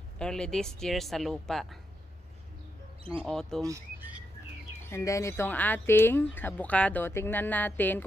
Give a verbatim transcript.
early this year sa lupa ng autumn. And then itong ating avocado, tingnan natin